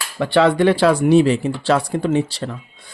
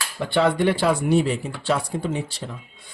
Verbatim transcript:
বা চার্জ দিলে চার্জ নিবে, কিন্তু চার্জ কিন্তু নিচ্ছে না।